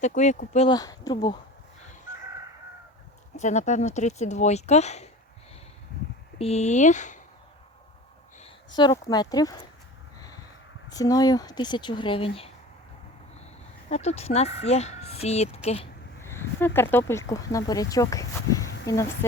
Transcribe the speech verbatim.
таку я купила трубу. Це, напевно, тридцять два. І сорок метрів ціною тисячу гривень. А тут в нас є сітки на картопельку, на бурячок і на все.